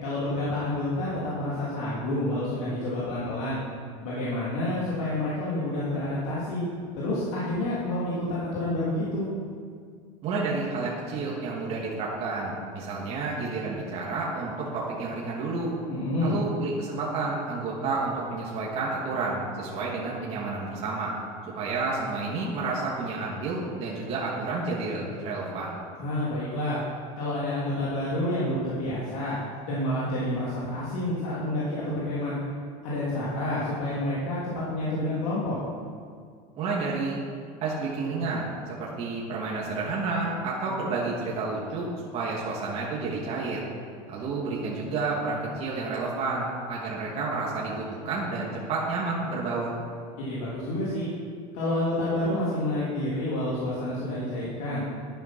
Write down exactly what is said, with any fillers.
Kalau beberapa anggota tetap merasa canggung walau sudah dicoba pelan-pelan, bagaimana supaya mereka lebih mudah beradaptasi, terus akhirnya mau ikutan aturan baru gitu? Mulai dari hal yang kecil yang mudah diterapkan, misalnya giliran bicara untuk topik yang ringan dulu. Lalu Hmm, beri kesempatan anggota untuk menyesuaikan aturan sesuai dengan kenyamanan bersama, supaya semua ini merasa punya andil dan juga aturan jadi relevan. ah baiklah. Kalau ada anggota baru yang belum terbiasa dan malah jadi merasa asing saat mendaki atau berkemah, ada cara supaya mereka cepat menyatu dengan kelompok? Mulai dari ice breaking ringan, seperti permainan sederhana atau berbagi cerita lucu supaya suasana itu jadi cair. Lalu berikan juga peran kecil yang relevan agar mereka merasa dibutuhkan dan cepat nyaman berbaur. Ide bagus juga sih. Kalau anggota baru masih menarik diri walau suasana sudah dicairkan,